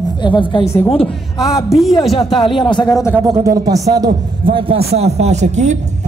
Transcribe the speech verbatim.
vai ficar em segundo. A Bia já tá ali, a nossa garota cabocla do ano passado, vai passar a faixa aqui.